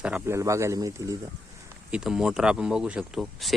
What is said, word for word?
तर आपल्याला बघायला मिळतील. इथं इथं मोटर आपण बघू शकतो.